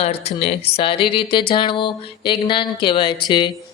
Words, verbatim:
અર્થને સારી રીતે જાણવો એ જ્ઞાન કહેવાય છે.